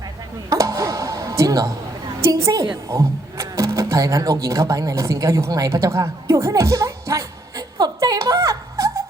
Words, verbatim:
จริงเหรอจริงสิโอ้ถ้าอย่างนั้นองค์หญิงเข้าไปไหนเลยสิงแก้วอยู่ข้างในพระเจ้าค่ะอยู่ข้างในใช่ไหมใช่ขอบใจมาก